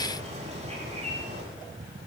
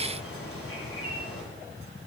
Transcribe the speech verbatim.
(no speech)